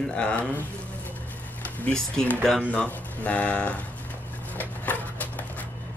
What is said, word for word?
ang Beast Kingdom, no, na